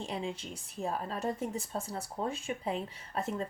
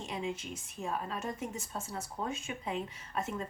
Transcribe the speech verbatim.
energies here, and I don't think this person has caused you pain. I think they've